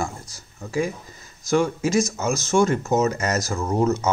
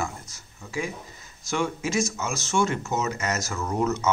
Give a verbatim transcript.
knowledge. Okay, so it is also referred as rule of